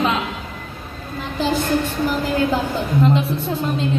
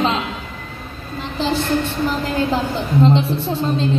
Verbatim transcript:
Matur suksma memi bapak. Matur suksma memi